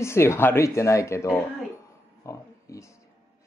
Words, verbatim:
水は歩いてないけど、はい、あ、いいっす。